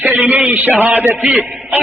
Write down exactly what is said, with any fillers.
kelime-i şehadeti